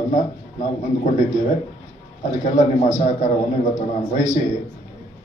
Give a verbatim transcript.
ನಾವು ಹೊಂದಿಕೊಂಡಿದ್ದೇವೆ. ಅದಕ್ಕೆಲ್ಲ ನಿಮ್ಮ ಸಹಕಾರವನ್ನು ಇವತ್ತು ನಾನು ವಹಿಸಿ